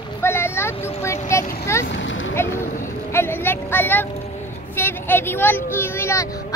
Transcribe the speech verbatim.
for Allah to protect us and, and let Allah save everyone, even our